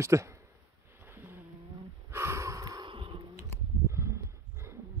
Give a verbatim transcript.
İşte.